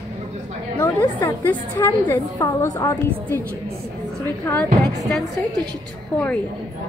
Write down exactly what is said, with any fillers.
Notice that this tendon follows all these digits, so we call it the extensor digitoria.